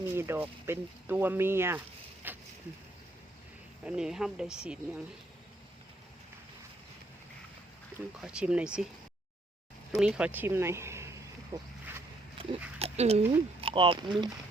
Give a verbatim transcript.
มีดอกเป็นตัวเมียอันนี้ห้ามได้สียังขอชิมหน่อยสิตรงนี้ขอชิมหน่อยอืมกรอบนุ่ม